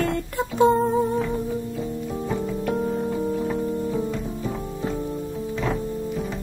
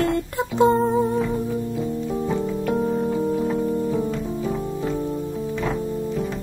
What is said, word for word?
(no speech)